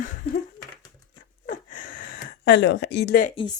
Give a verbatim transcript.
Alors, il est ici.